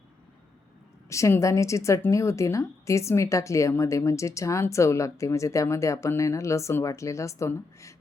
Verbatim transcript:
शेंगदाण्याची चटणी होती ना, तीच मी टाकली यामध्ये, म्हणजे छान चव लागते. म्हणजे त्यामध्ये आपण आहे ना लसूण वाटलेला असतो ना,